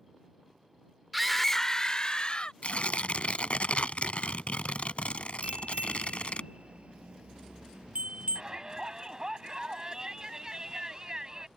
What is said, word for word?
(no speech)